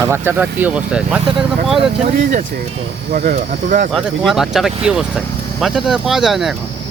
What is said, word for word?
আর বাচ্চাটা কি অবস্থায় আছে? বাচ্চাটা তো পাওয়া যাচ্ছে না, হারিয়ে যাচ্ছে তো, হাতুড়ে আছে। বাচ্চাটা কি অবস্থায়? বাচ্চাটা পাওয়া যায় না এখন।